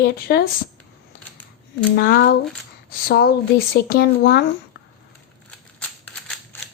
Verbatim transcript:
address. Now solve the second one.